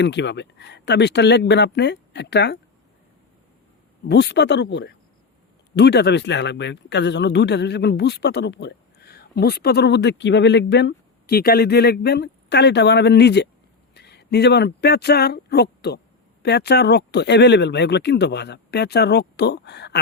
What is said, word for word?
লিখবেন কীভাবে? তাবিজটা লিখবেন আপনি একটা বুস পাতার উপরে, দুইটা তাবিজ লেখা লাগবে কাজের জন্য, দুইটা তাবিজ লিখবেন বুস পাতার উপরে। বুস পাতার উপর দিয়ে কীভাবে লিখবেন, কী কালি দিয়ে লিখবেন? কালিটা বানাবেন নিজে নিজে বানাবেন পেঁচার রক্ত, পেঁচার রক্ত অ্যাভেলেবেল ভাই, এগুলো কিনতে পাওয়া যায়। পেঁচার রক্ত আর